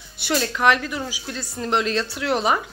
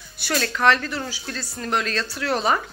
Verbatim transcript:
Şöyle kalbi durmuş birisini böyle yatırıyorlar.